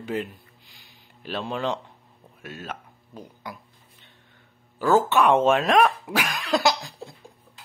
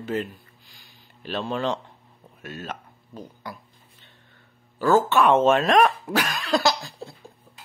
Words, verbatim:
Ben. Ilan mo na? Wala. Buang. Rukawa na.